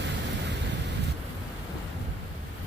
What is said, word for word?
(no speech)